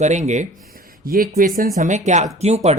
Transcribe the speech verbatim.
करेंगे ये इक्वेशंस हमें क्या क्यों पढ़